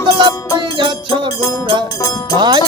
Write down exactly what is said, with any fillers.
গোলাপি গাছ গোড়া ভাই